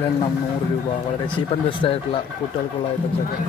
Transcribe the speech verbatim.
എണ്ണം നൂറ് രൂപ. വളരെ ചീപ്പ് ആൻഡ് ബെസ്റ്റ് ആയിട്ടുള്ള കുട്ടികൾക്കുള്ള ഐറ്റംസ് ഒക്കെ.